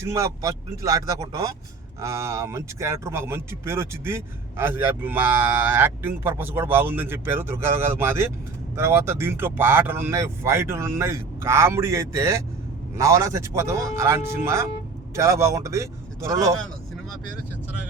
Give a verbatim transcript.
Cinema first నుంచి last దాకా ఉంటాం. మంచి క్యారెక్టర్, మాకు మంచి పేరు వచ్చింది. మా యాక్టింగ్ పర్పస్ కూడా బాగుందని చెప్పారు. దుర్గారావు గారు మాది. తర్వాత దీంట్లో పాటలు ఉన్నాయి, ఫైట్లు ఉన్నాయి, కామెడీ అయితే నవలా చచ్చిపోతాం. అలాంటి సినిమా చాలా బాగుంటుంది. త్వరలో సినిమా పేరు